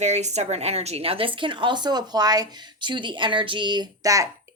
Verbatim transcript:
very stubborn energy. Now, this can also apply to the energy that